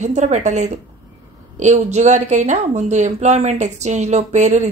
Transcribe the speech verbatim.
అభ్యంతర పెట్టలేదు. ఏ ఉద్యోగానికైనా ముందు ఎంప్లాయ్మెంట్ ఎక్స్చేంజ్లో పేరు